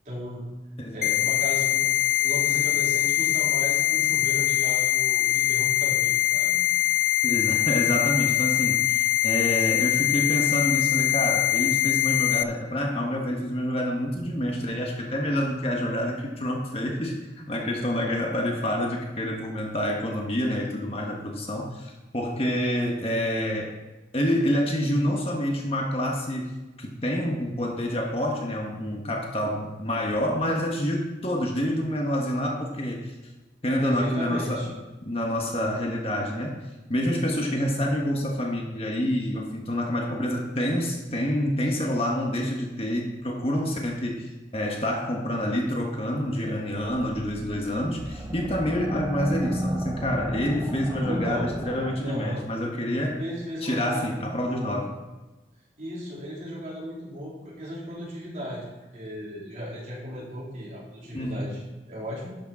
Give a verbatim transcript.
Então, é, uma casa com uma música decente custa mais do que um chuveiro ligado ininterruptamente, sabe? Exa- Exatamente. Então, assim, é, eu fiquei pensando nisso, falei, cara, ele fez uma jogada, pra, ao meu ver, ele fez uma jogada muito de mestre, aí acho que até melhor do que a jogada que o Trump fez na questão da guerra tarifária, de que querer fomentar a economia, né, e tudo mais da produção, porque é, ele, ele atingiu não somente uma classe que tem um poder de aporte, né, um, um capital maior, mas atingiu todos, desde o menorzinho lá, porque querendo ou não, aqui na Exatamente. nossa, na nossa realidade, né? Mesmo as pessoas que recebem Bolsa Família aí, enfim, estão na camada de pobreza, tem, tem, tem celular, não deixa de ter, procuram sempre é, estar comprando ali, trocando de ano em ano, ou de dois em dois anos. E também, ah, mas é isso, assim, cara, ele fez uma jogada Concordo, extremamente de mestre, concordo. mas eu queria Fez, fez uma. tirar, assim, a prova dos nove. Isso, ele fez jogada muito boa por questão de produtividade, porque já, a gente já comentou que a produtividade Uhum. é ótima.